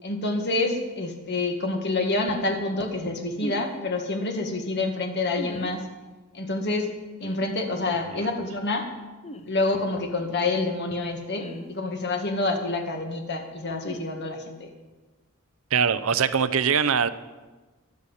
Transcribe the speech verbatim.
Entonces, este, como que lo llevan a tal punto que se suicida, pero siempre se suicida enfrente de alguien más. Entonces, enfrente, o sea, esa persona luego como que contrae el demonio este y como que se va haciendo así la cadenita y se va suicidando la gente. Claro, o sea, como que llegan a